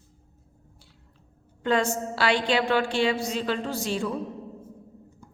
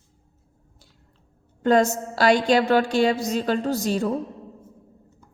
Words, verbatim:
plus I cap dot kf is equal to zero.